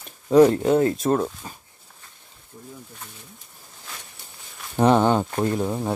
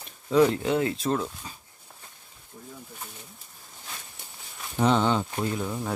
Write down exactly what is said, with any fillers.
ఏయ్ ఏయ్ చూడు కొయ్యలు